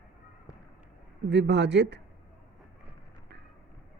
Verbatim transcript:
विभाजित